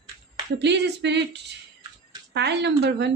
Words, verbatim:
तो please spirit pile number one